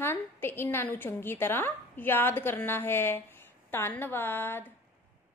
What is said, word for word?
ਹਨ ਤੇ ਇਹਨਾਂ ਨੂੰ ਚੰਗੀ ਤਰ੍ਹਾਂ ਯਾਦ ਕਰਨਾ ਹੈ। ਧੰਨਵਾਦ।